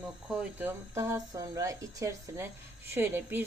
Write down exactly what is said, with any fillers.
koydum. Daha sonra içerisine şöyle bir